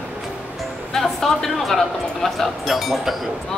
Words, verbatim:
なんか伝わってるのかなと思ってました。いや全く。